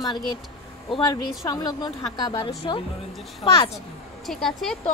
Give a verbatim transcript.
Market overbridge সংলগ্ন ঢাকা বারোশো পাঁচ। ঠিক আছে। তো